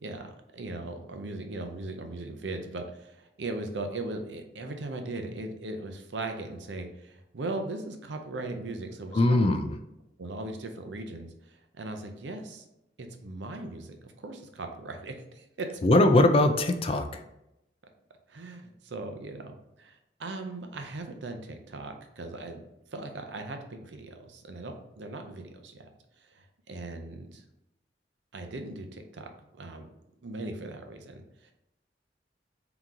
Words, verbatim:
Yeah, you know, or music, you know, music or music vids, but it was go it was e every time I did, it it was flag it and say, "Well, this is copyrighted music," so it was finding it Mm. in all these different regions, and I was like, "Yes, it's my music, of course it's copyrighted, it's What a what about TikTok? So, you know, um, I haven't done TikTok 'cause I felt like I I'd have to make videos, and I don't they're not videos yet, and I didn't do TikTok, um, mainly for that reason.